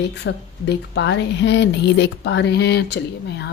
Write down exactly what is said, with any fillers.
देख सक देख पा रहे हैं, नहीं देख पा रहे हैं, चलिए मैं यहाँ